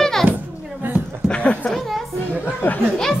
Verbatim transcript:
Jonas. Jonas. Yes.